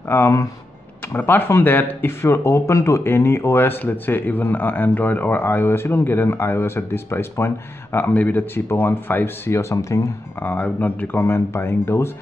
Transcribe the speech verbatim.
Um, but apart from that, if you're open to any O S, let's say even uh, Android or iOS, you don't get an iOS at this price point. Uh, maybe the cheaper one, five C or something. uh, I would not recommend buying those.